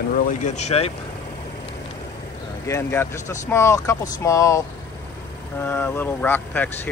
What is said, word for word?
In really good shape. Again, got just a small, couple small uh, little rock pecks here.